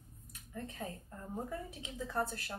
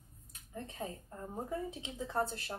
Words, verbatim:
Okay, um, we're going to give the cards a shuffle.